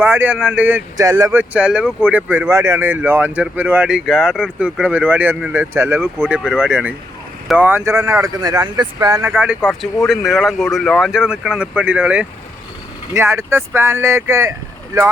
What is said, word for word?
പരിപാടി പറഞ്ഞിട്ടുണ്ടെങ്കിൽ ചിലവ് ചിലവ് കൂടിയ പരിപാടിയാണ്. ലോഞ്ചർ പരിപാടി, ഗാഡർ എടുത്ത് വെക്കുന്ന പരിപാടി പറഞ്ഞിട്ടുണ്ട്. ചിലവ് കൂടിയ പരിപാടിയാണ്. ലോഞ്ചർ തന്നെ കിടക്കുന്നത് രണ്ട് സ്പാനിനെക്കാട്ടി കുറച്ചുകൂടി നീളം കൂടും. ലോഞ്ചർ നിൽക്കണം നിൽപ്പണ്ടില്ല. ഇനി അടുത്ത സ്പാനിലേക്ക്